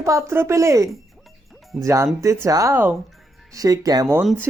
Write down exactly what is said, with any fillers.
পাত্র পেলে? জানতে চাও সে কেমন ছিল?